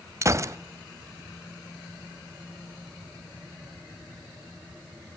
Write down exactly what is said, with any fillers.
(no speech)